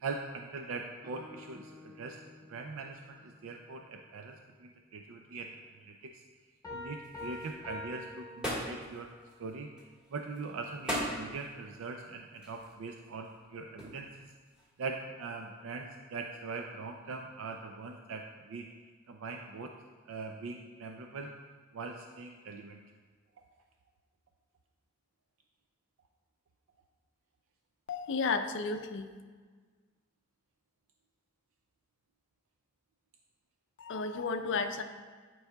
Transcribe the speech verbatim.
help enter that core issue is addressed. Brand management is therefore a balance between the creativity and analytics. You need creative ideas to communicate your story, but you also need immediate results and adopt based on your evidences. That uh, brands that survive long term are the ones that we combine both uh, being memorable while staying relevant. Yeah, absolutely. Uh, you want to add something?